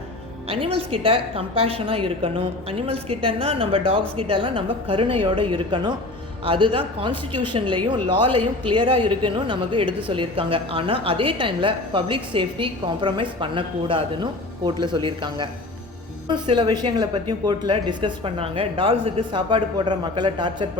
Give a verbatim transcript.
Animals கிட்ட கம்பேஷனாக இருக்கணும். Animals கிட்டன்னா நம்ம டாக்ஸ் கிட்டலாம் நம்ம கருணையோடு இருக்கணும். அதுதான் கான்ஸ்டிடியூஷன்லேயும் லாலையும் கிளியராக இருக்குன்னு நமக்கு எடுத்து சொல்லியிருக்காங்க. ஆனால் அதே டைமில் பப்ளிக் சேஃப்டி காம்ப்ரமைஸ் பண்ணக்கூடாதுன்னு கோர்ட்டில் சொல்லியிருக்காங்க. சில விஷயங்களை பற்றியும் கோர்ட்டில் டிஸ்கஸ் பண்ணாங்க. டாக்ஸுக்கு சாப்பாடு போடுற மக்களை டார்ச்சர்